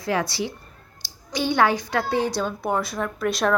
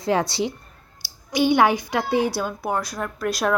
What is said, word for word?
লাইফে আছি। এই লাইফটাতে যেমন পড়াশোনার প্রেশার